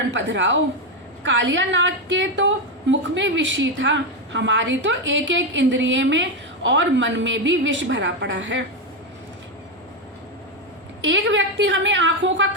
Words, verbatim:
पधराओ। कालिया नाग के तो मुख में विष ही था, हमारी तो एक एक इंद्रिय में और मन में भी विष भरा पड़ा है। एक व्यक्ति हमें आंखों का